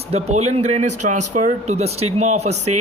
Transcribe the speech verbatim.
The pollen grain is transferred to the stigma of a sage